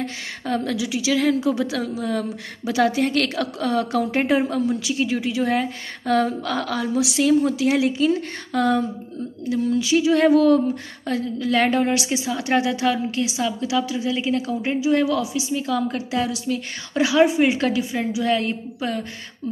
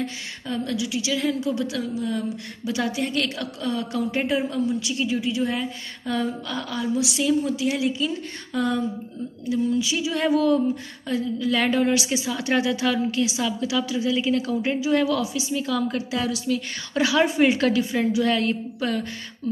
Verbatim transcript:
जो टीचर हैं उनको बता, बताते हैं कि एक अकाउंटेंट और मुंशी की ड्यूटी जो है ऑलमोस्ट सेम होती है, लेकिन मुंशी जो है वो लैंड ओनर्स के साथ रहता था, उनके हिसाब किताब रखता था, लेकिन अकाउंटेंट जो है वो ऑफिस में काम करता है और उसमें और हर फील्ड का डिफरेंट जो है ये